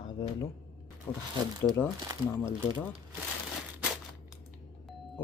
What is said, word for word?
تعالوا نروح الذرة، نعمل ذرة